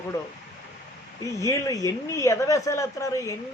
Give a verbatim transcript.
ఇప్పుడు వీళ్ళు ఎన్ని ఎదవేశాలు ఎత్తున్నారు, ఎన్ని